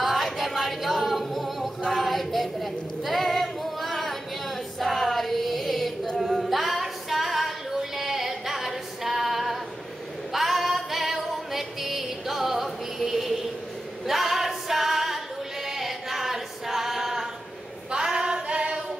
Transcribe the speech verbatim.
Haide Mario, haide tremur ani sărit, darsa lule darsa, paveu meti dobi, darsa lule darsa, paveu